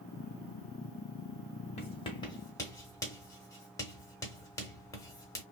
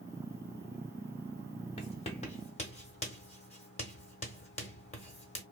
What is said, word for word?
(no speech)